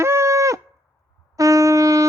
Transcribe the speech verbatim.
(no speech)